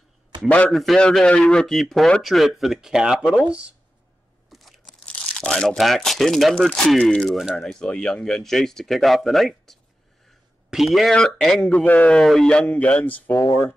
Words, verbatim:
Martin Fairbury rookie portrait for the Capitals. Final pack, tin number two. And our nice little Young Gun chase to kick off the night. Pierre Engvall, Young Guns for